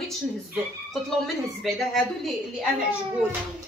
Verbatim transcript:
بغيتش نهزو، قلت لهم ما نهز بعدا هادو اللي اللي انا عجبوني.